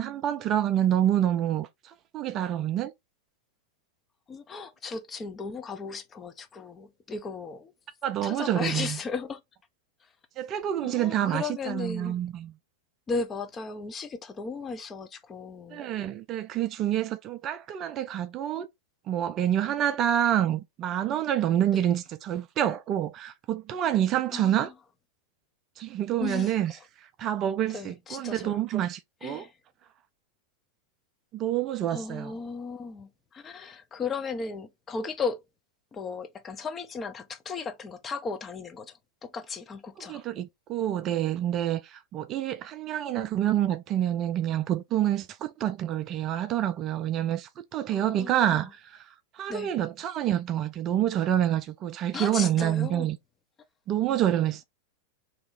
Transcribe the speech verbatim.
한 번 들어가면 너무너무 천국이 따로 없는? 어 저 지금 너무 가 보고 싶어 가지고 이거 아 너무 저렴해. 찾아봐야겠어요. 진짜 태국 음식은 어 다 맛있잖아요. 그러면은 네 맞아요. 음식이 다 너무 맛있어 가지고. 네. 네 그중에서 좀 깔끔한 데 가도 뭐 메뉴 하나당 만 원을 넘는 네. 일은 진짜 절대 없고 보통 한 이삼천 원 아. 정도면은 다 먹을 수 네. 있고 진짜 근데 너무 저렴하죠. 맛있고 너무 좋았어요. 어. 그러면은 거기도 뭐 약간 섬이지만 다 툭툭이 같은 거 타고 다니는 거죠? 똑같이 방콕처럼. 툭툭이도 있고 네 근데 뭐 일 한 명이나 두 명 같으면은 그냥 보통은 스쿠터 같은 걸 대여하더라고요. 왜냐하면 스쿠터 대여비가 아. 하루에 네. 몇천 원이었던 것 같아요. 너무 저렴해 가지고 잘 아 기억은 안 진짜요? 나는데 너무 저렴했어.